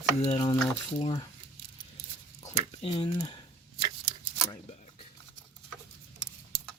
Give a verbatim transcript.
Do that on all four. Clip in, right back.